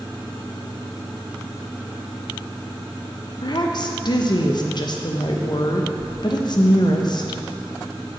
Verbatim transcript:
Perhaps dizzy isn't just the right word, but it's nearest.